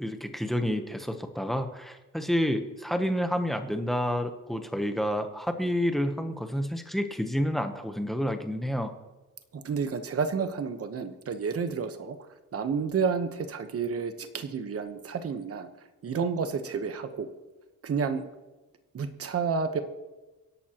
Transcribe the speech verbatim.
이렇게 규정이 됐었었다가 사실 "살인을 하면 안 된다."고 저희가 합의를 한 것은 사실 그렇게 길지는 않다고 생각을 하기는 해요. 어 근데 그러니까 제가 생각하는 거는 그러니까 예를 들어서 남들한테 자기를 지키기 위한 살인이나 이런 것을 제외하고 그냥 무차별